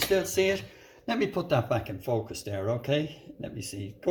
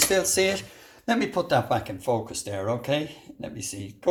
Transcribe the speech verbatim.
Still see it? Let me put that back in focus there, okay? Let me see.